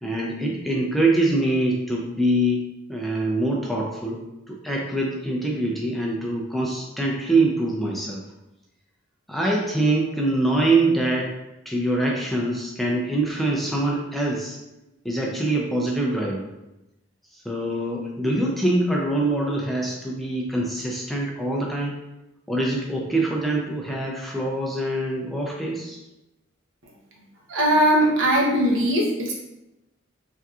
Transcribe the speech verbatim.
and it encourages me to be uh, more thoughtful, to act with integrity, and to constantly improve myself. I think knowing that your actions can influence someone else is actually a positive driver. So, do you think a role model has to be consistent all the time, or is it okay for them to have flaws and off days? Um, I believe it's